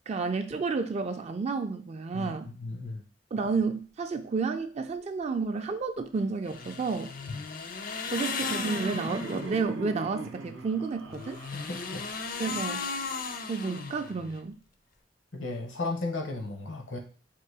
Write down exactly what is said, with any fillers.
그 안에 쭈그리고 들어가서 안 나오는 거야. 음, 음, 음. 나는 사실 고양이 때 산책 나온 거를 한 번도 본 적이 없어서 도대체 저분이 왜 나왔, 왜, 왜 나왔을까 되게 궁금했거든? 그래서 그거 뭘까 그러면? 그게 사람 생각에는 뭔가 고-